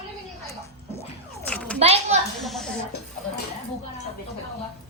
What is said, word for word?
Baik, Bu.